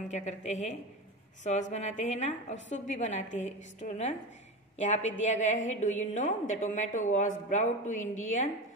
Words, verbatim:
हम क्या करते हैं, सॉस बनाते हैं ना, और सूप भी बनाते हैं स्टूडेंट। यहाँ पे दिया गया है, do you know the tomato was brought to Indian